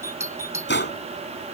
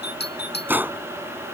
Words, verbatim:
(no speech)